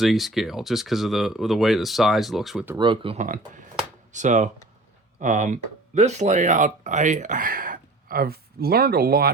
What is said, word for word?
Z scale just because of the the way the size looks with the Rokuhan. So um, this layout, I I've learned a lot